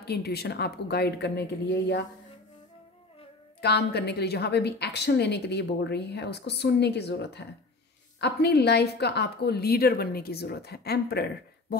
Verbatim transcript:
आपकी इंट्यूशन आपको गाइड करने के लिए या काम करने के लिए, जहाँ पे भी एक्शन लेने के लिए बोल रही है, उसको सुनने की ज़रूरत है। अपनी लाइफ का आपको लीडर बनने की ज़रूरत है। एम्परर